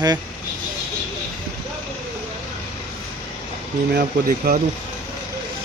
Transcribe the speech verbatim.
है ये मैं आपको दिखा दूं।